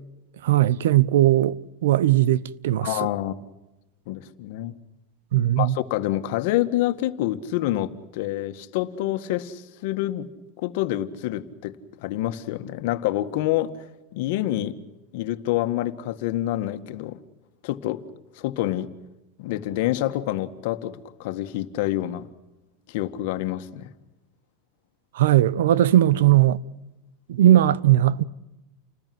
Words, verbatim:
はい、健康は維持できてまああ、す。そうですね。まあ、そうん。っか、でも風邪が結構うつるのって、人と接することでうつるってありますよね。なんか僕も家にいるとあんまり風邪にならないけど、ちょっと外に出て電車とか乗った後とか風邪ひいたような記憶がありますね。はい、私もその今にな